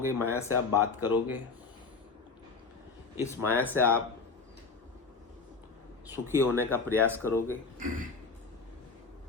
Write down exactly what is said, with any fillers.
माया से आप बात करोगे, इस माया से आप सुखी होने का प्रयास करोगे।